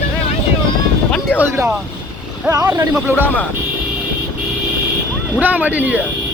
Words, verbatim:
வண்டி ஒதுக்குடா. ஆறு நடி மாப்பிள்ள விடாம விடாம மாட்டி நீ